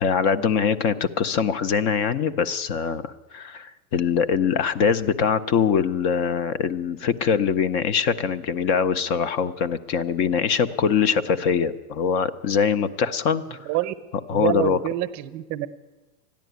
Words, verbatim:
آه، على قد ما هي كانت القصة محزنة يعني، بس آه، ال- الأحداث بتاعته والفكرة اللي بيناقشها كانت جميلة أوي الصراحة، وكانت يعني بيناقشها بكل شفافية، هو زي ما بتحصل بقول هو زي ده ما قلت الواقع. لك،